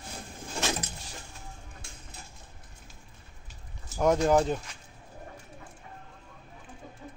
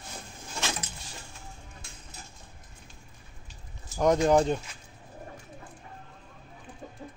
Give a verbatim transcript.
आ जाओ आ जाओ।